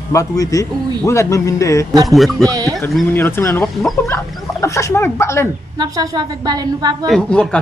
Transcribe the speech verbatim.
batu itu, gue kat meminde. Kat meminde, rasa mana, nak nak nak nafsu sama balen. Nafsu sama balen, nu apa?